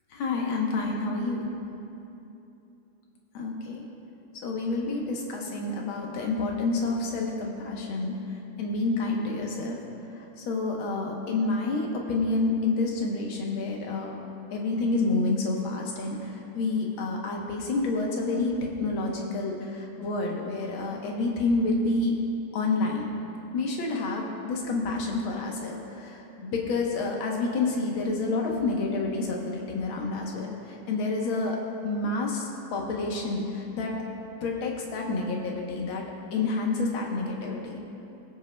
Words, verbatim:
Hi, I'm fine. How are you? Okay. So we will be discussing about the importance of self-compassion and being kind to yourself. So, uh, in my opinion, in this generation where uh, everything is moving so fast and we uh, are pacing towards a very technological world where uh, everything will be online, we should have this compassion for ourselves because uh, as we can see there is a lot of negativity circulating around as well, and there is a mass population that protects that negativity, that enhances that negativity.